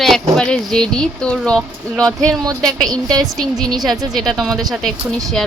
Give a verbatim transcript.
একবারে রেডি। তো রথের মধ্যে একটা ইন্টারেস্টিং জিনিস আছে যেটা তোমাদের সাথে এক্ষুনি শেয়ার